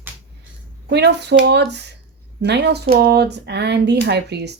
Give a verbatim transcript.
Queen of Swords, Nine of Swords, and the High Priest.